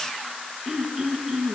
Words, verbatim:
(no speech)